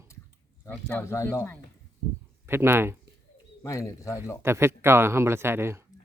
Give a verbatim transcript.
แล้วจอยใส่เลาะเพชรใหม่ไม่เนี่ยใส่เลาะแต่เพชรเก่าห้ามบริใส่เลย